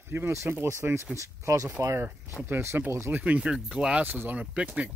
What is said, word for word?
Even the simplest things can cause a fire. Something as simple as leaving your glasses on a picnic